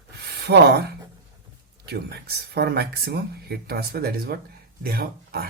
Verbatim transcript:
for Qmax, for maximum heat transfer. That is what they have asked.